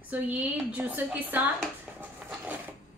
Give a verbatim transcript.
सो so, ये juicer के साथ